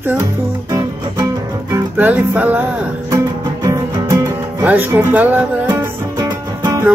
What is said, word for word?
tanto pra lhe falar, mas com palavras